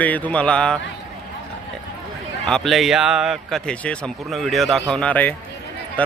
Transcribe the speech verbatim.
तुम्हाला आपल्या या कथेचे संपूर्ण व्हिडिओ दाखवणार आहे। तर